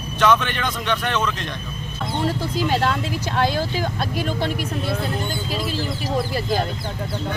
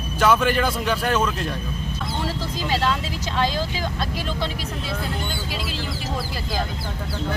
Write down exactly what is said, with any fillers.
ਜਾਂ ਫਿਰ ਇਹ ਜਿਹੜਾ ਸੰਘਰਸ਼ ਹੈ ਇਹ ਹੋਰ ਅੱਗੇ ਜਾਏਗਾ। ਹੁਣ ਤੁਸੀਂ ਮੈਦਾਨ ਦੇ ਵਿੱਚ ਆਏ ਹੋ ਤੇ ਅੱਗੇ ਲੋਕਾਂ ਨੂੰ ਕੀ ਸੰਦੇਸ਼ ਦੇਣਾ ਚਾਹੁੰਦੇ ਹੋ, ਕਿਹੜੀ ਕਿਹੜੀ ਯੂਨਿਟੀ ਹੋਰ ਵੀ ਅੱਗੇ ਆਵੇ?